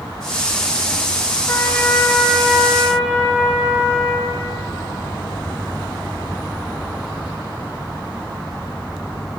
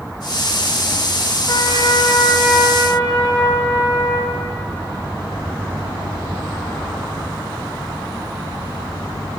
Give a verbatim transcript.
(no speech)